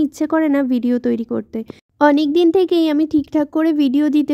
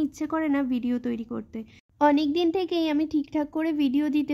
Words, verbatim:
ইচ্ছে করে না ভিডিও তৈরি করতে। অনেক দিন থেকেই আমি ঠিকঠাক করে ভিডিও দিতে